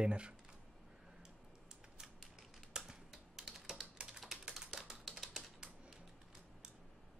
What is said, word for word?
container.